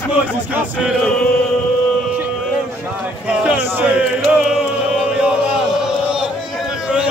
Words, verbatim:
Moisés Caicedo! Caicedo!